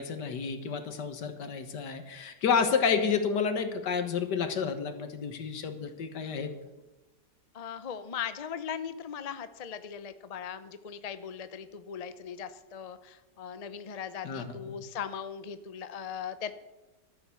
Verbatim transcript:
करायचं नाही किंवा आता संसार करायचा आहे किंवा असं काही की जे तुम्हाला नाही का कायमस्वरूपी लक्षात राहतात लग्नाच्या दिवशीचे शब्द ते काही आहेत का? अ, हो, माझ्या वडिलांनी तर मला हाच सल्ला दिलेला आहे, का "बाळा, म्हणजे कोणी काही बोललं तरी तू बोलायचं नाही जास्त. अ, नवीन घरात हां, जाती हां, तू हां. सामावून घे तुला अ, त्यात